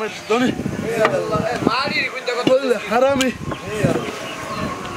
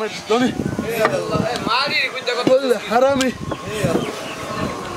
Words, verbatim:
دوني حرامي